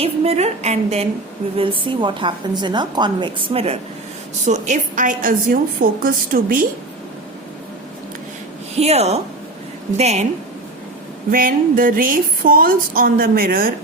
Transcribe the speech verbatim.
concave mirror, and then we will see what happens in a convex mirror. So if I assume focus to be here, then when the ray falls on the mirror